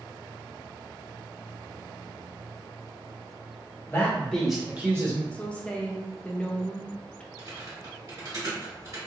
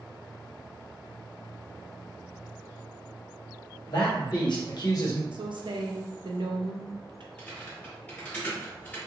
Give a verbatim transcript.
That beast accuses me. So say the gnome.